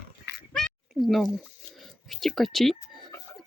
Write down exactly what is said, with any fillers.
Знову втікачі.